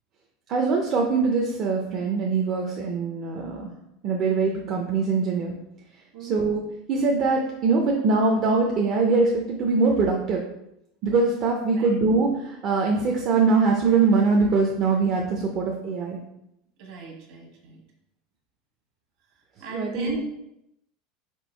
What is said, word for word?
I was once talking to this uh, friend, and he works in uh, in a very very big company's engineer. Mm-hmm. So he said that you know, with now now with A I, we are expected to be more productive because the stuff we could Right. do uh, in six hours now has to be done in one hour because now we have the support of A I. Right, right, right. So I And then think